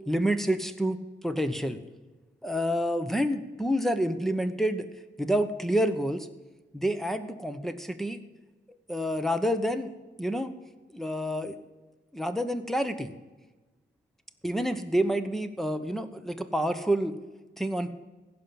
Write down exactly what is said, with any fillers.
limits its true potential. Uh, when tools are implemented without clear goals, they add to complexity uh, rather than you know uh, rather than clarity. Even if they might be uh, you know like a powerful thing on